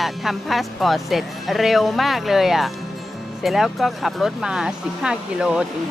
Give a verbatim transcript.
ทำพาสปอร์ตเสร็จเร็วมากเลยอ่ะเสร็จแล้วก็ขับรถมาสิบห้ากิโลถึง